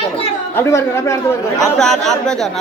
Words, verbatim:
আপনি আপনি যান।